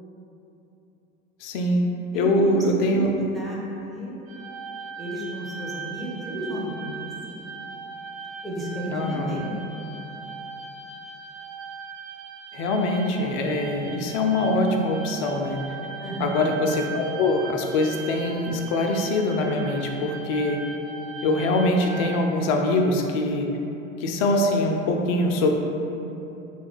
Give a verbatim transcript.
Sim, E eu eu você vai tenho optar porque eles como seus amigos, eles vão entender sim. Eles querem teu bem. Aham. Realmente, eh, isso é uma ótima opção, né. Agora que Aham. você falou, as coisas têm esclarecido na minha mente, porque eu realmente tenho alguns amigos que que são, assim, um pouquinho so